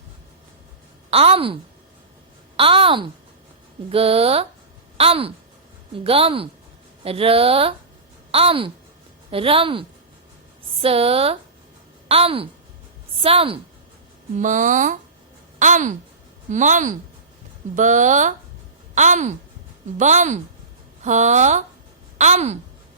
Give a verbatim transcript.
आम आम ग अम गम र अम रम स अम सम म अम मम ब अम बम ह अम